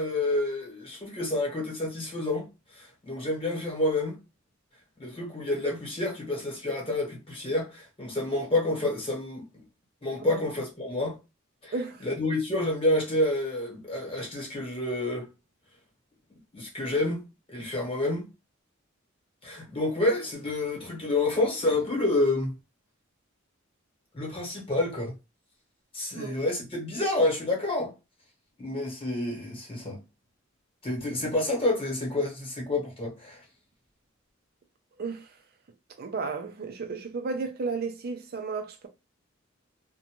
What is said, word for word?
Euh, je trouve que ça a un côté satisfaisant, donc j'aime bien le faire moi-même. Le truc où il y a de la poussière, tu passes l'aspirateur, il n'y a plus de poussière, donc ça me manque pas qu'on le fasse, ça me manque pas qu'on le fasse pour moi. La nourriture, j'aime bien acheter, euh, a- acheter ce que je, ce que j'aime et le faire moi-même. Donc ouais, c'est de trucs de l'enfance, c'est un peu le, le principal, quoi. C'est ouais, c'est peut-être bizarre, hein, je suis d'accord, mais c'est c'est ça. T'es- t'es- C'est pas ça, toi, t'es- c'est quoi, c'est c'est quoi pour toi? Bah, je, je peux pas dire que la lessive, ça marche pas.